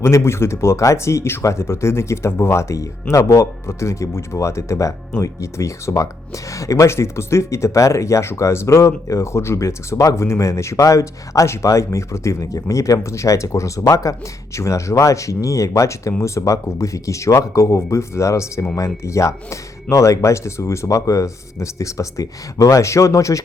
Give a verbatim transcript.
Вони будуть ходити по локації і шукати противників та вбивати їх. Ну або противники будуть вбивати тебе, ну і твоїх собак. Як бачите, відпустив, і тепер я шукаю зброю, ходжу біля цих собак, вони мене не чіпають, а чіпають моїх противників. Мені прямо позначається кожна собака, чи вона жива, чи ні. Як бачите, мою собаку вбив якийсь чувак, якого вбив зараз в цей момент я. Ну, але як бачите, свою собаку не встиг спасти. Буває ще одного чувачка,